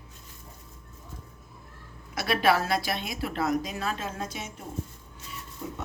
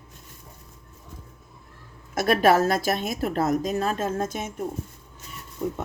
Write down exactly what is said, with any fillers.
अगर डालना चाहें तो डाल दें, ना डालना चाहें तो कोई